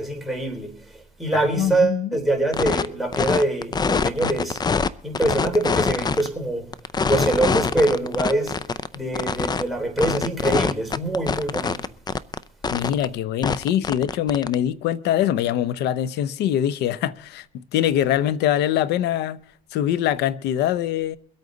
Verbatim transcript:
es increíble. Y la vista desde allá de la piedra de Peñol es impresionante porque se ven pues como los elotes, pues los lugares de, de, de la represa, es increíble, es muy muy bonito. Mira, qué bueno, sí, sí, de hecho me, me di cuenta de eso, me llamó mucho la atención, sí, yo dije, tiene que realmente valer la pena subir la cantidad de,